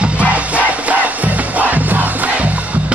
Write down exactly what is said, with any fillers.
(no speech)